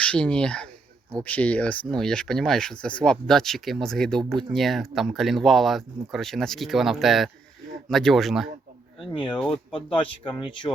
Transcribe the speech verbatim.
машині взагалі, ну, я ж розумію, що це свап, датчики, мозги довбуть, не, там, коленвала, ну, коротше, наскільки вона в тебе надіжна? Ні, от по датчикам нічого.